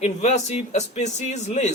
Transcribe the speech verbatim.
invasive species list.